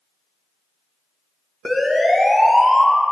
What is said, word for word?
(no speech)